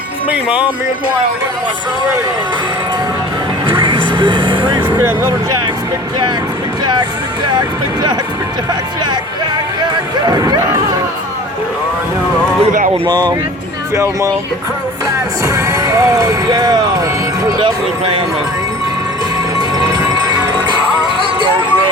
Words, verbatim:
It's me, Mom. Me and boy out looking like so ready. Three spin, another jacks, big jacks, big jacks, big jacks, big jacks, big jacks, jack, jack, jack, jack, jack. Look at that one, Mom. See that one, Mom? Oh, yeah. We're definitely playing, man.